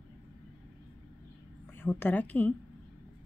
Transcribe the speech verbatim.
Voy a ajustar aquí.